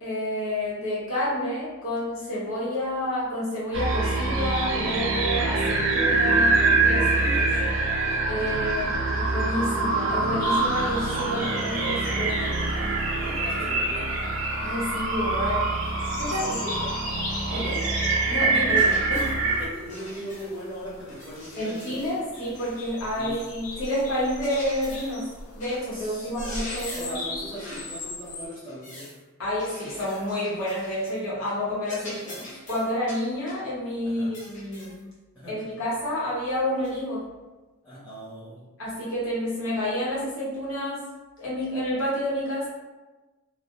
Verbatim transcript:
Eh, de carne con cebolla, con cebolla cocida, huevo, aceituna, especias. Eh, es buenísima, es buenísima y es súper rica, súper rica. Ay, sí, bueno. ¿Qué tal tú? ¿Eh? No, dime, dime. ¿Qué viene bueno ahora para el próximo En año? Chile, sí, porque hay... Chile es país de vinos. De hecho, producimos mucho O sea, vino. son sus aceitunas, no son tan buenas también. Ay, sí, son muy buenas. De hecho, yo amo comer aceitunas. Cuando era niña, en Ajá, mi, en mi casa había un olivo. ah, oh. Así que te- se me caían las aceitunas en mi- en el patio de mi casa.